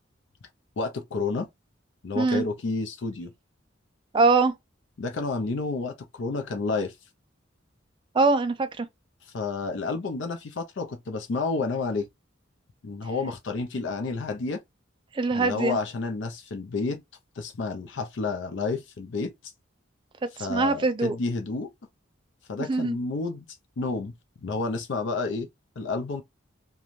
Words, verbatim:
وقت الكورونا، اللي هو امم. كايروكي ستوديو. اه. ده كانوا عاملينه وقت الكورونا، كان لايف. اه انا فاكره. فالالبوم ده انا في فتره كنت بسمعه وانام عليه، ان هو مختارين فيه الاغاني الهاديه، اللي هو الهاديه. عشان الناس في البيت تسمع الحفله لايف في البيت، فتسمعها في هدوء. فتدي هدوء. فده كان مود نوم، اللي هو نسمع بقى ايه الالبوم